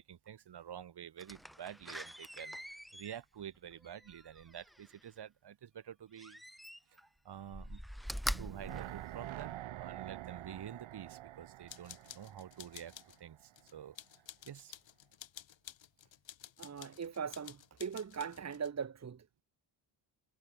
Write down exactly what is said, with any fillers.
taking things in a wrong way very badly, and they can react to it very badly, then in that case it is that it is better to be um, to hide the truth from them and let them be in the peace, because they don't know how to react to things. So yes. Uh, if uh, some people can't handle the truth,